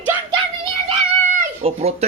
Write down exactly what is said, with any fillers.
ও প্রত্যেক